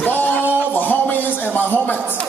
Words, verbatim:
all the homies and my homettes.